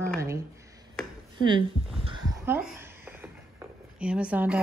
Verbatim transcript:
Honey. Hmm. Well, Amazon dot com.